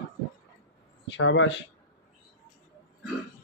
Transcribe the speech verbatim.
शाबाश।